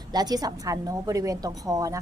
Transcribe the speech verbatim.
แล้วที่สำคัญเนาะบริเวณตรงคอนะคะ